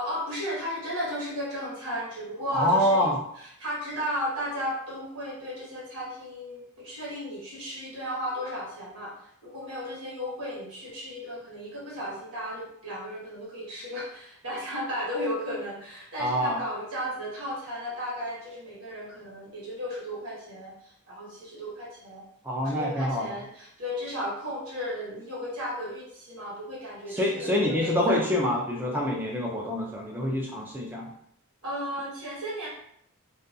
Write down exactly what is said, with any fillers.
哦，不是，它是真的就是个正餐，只不过就是哦，他知道大家都会对这些餐厅不确定，你去吃一顿要花多少钱嘛？如果没有这些优惠，你去吃一顿，可能一个不小心，大家就两个人可能都可以吃个两三百都有可能。但是他搞啊，个这样子的套餐呢，大概就是每个人可能也就六十多块钱，然后七十多块钱、五哦，那也十多挺好的。块钱，对，至少控制你有个价格预期嘛，不会感觉就是所以，所以你平时都会去吗？比如说他每年这个活动的时候，你都会去尝试一下？呃，前些年。